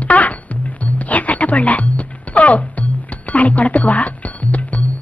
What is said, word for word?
ஏன் சட்டை போடல? ஓ, நாளைக்கு குளத்துக்கு வா.